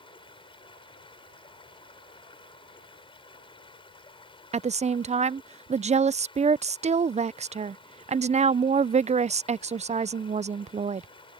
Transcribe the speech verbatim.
At the same time, the jealous spirit still vexed her, and now more vigorous exorcising was employed.